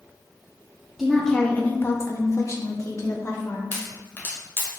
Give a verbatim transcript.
Do not carry any thoughts of infliction with you to the platform.